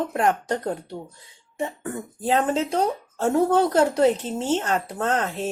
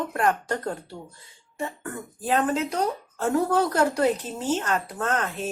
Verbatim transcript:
प्राप्त करतो. तर यामध्ये तो अनुभव करतोय की मी आत्मा आहे.